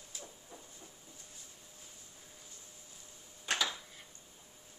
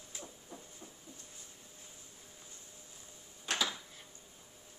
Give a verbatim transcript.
(no speech)